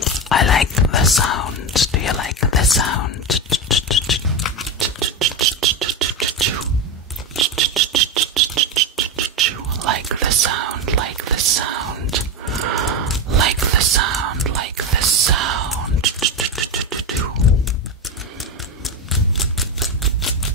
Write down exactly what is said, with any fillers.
I like the sound. Do you like the sound? Like the sound, like the sound, like the sound, like the sound.